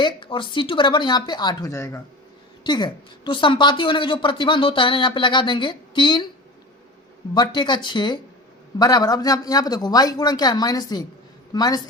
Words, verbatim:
एक और सी टू बराबर यहाँ पे आठ हो जाएगा। ठीक है, तो संपाती होने का जो प्रतिबंध होता है ना, यहाँ पे लगा देंगे तीन बट्टे का छः बराबर, अब यहाँ यहाँ पे देखो y की गुणन क्या है माइनस एक, माइनस